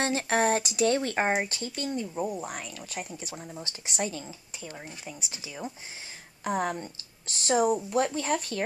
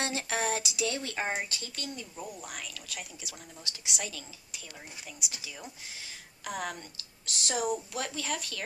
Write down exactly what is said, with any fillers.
Uh, today we are taping the roll line, which I think is one of the most exciting tailoring things to do. Um, so what we have here